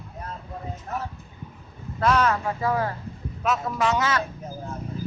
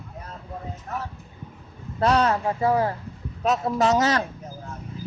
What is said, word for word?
ayam gorengan, nah pakai perkembangan